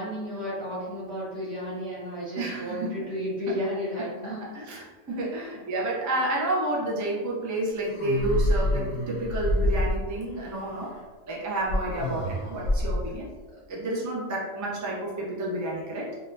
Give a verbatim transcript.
Biryani, you are talking about biryani, and I just wanted to eat biryani right now. Yeah, but uh, I don't know about the Jaipur place. Like they do serve like the typical biryani thing. Uh, No, no. Like I have no idea about it. What's your opinion? There is not that much type of typical biryani, correct?